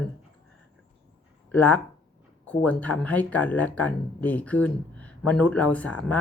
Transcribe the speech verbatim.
รักควรทำให้กันและกันดีขึ้นมนุษย์เราสามารถ